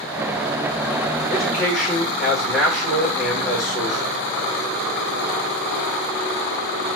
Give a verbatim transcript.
Education as national and as social.